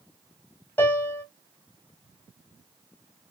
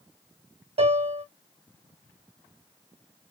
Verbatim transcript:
(no speech)